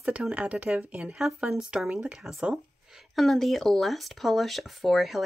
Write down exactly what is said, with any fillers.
acetone additive in Have Fun Storming the Castle. And then the last polish for Hilaria